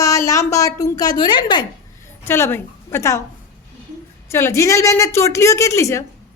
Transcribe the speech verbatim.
લાંબા ટૂંકા દોર્યા ને ભાઈ? ચલો ભાઈ બતાવો. ચલો જીનલબેનને ચોટલીઓ કેટલી છે?